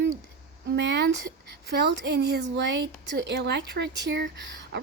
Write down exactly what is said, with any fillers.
man felt in his way to electric chair